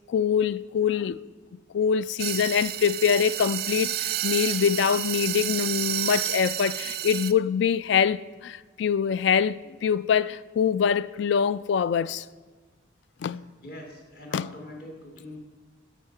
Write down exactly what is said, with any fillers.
cool, cool, cool season and prepare a complete meal without needing n- much effort. It would be help pu- help people who work long for hours. Yes, and automated cooking